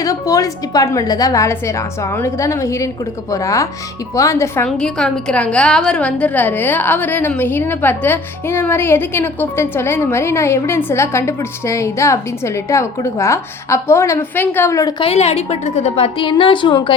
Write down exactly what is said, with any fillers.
ஏதோ போலீஸ் டிபார்ட்மெண்ட்டில் தான் வேலை செய்கிறான். ஸோ அவனுக்கு தான் நம்ம ஹீரோயின் கொடுக்க போகிறா. இப்போ அந்த ஃபங்கையும் காமிக்கிறாங்க. அவர் வந்துடுறாரு. அவர் நம்ம ஹீரோயினை பார்த்து இந்த மாதிரி எதுக்கு என்ன கூப்பிட்டேன்னு சொல்ல, இந்த மாதிரி நான் எவிடன்ஸ் எல்லாம் கண்டுபிடிச்சிட்டேன் இதா அப்படின்னு சொல்லிட்டு அவள் கொடுக்குவா. அப்போது நம்ம ஃபெங் அவளோட கையில் அடிபட்டிருக்கிறத பார்த்து என்னாச்சு உன் கை